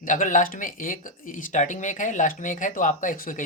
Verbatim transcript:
अगर लास्ट में एक स्टार्टिंग में एक है, लास्ट में एक है, तो आपका एक सौ इक्कीस